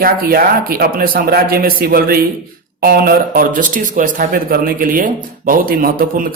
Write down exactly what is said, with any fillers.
क्या किया कि अपने साम्राज्य में सिवलरी, ऑनर और जस्टिस को स्थापित करने के लिए बहुत ही महत्वपूर्ण